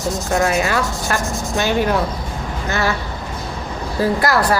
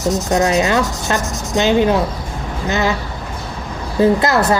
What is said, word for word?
เป็นอะไรเอ้าชัดไหมพี่น้องนะคะหนึ่งเก้าสาม